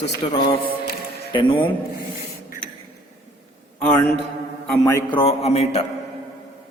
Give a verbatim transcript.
resistor of ten ohm and a microammeter.